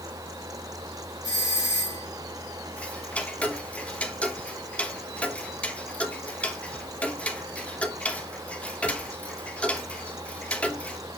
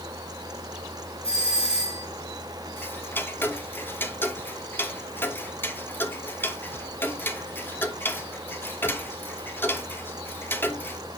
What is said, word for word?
(no speech)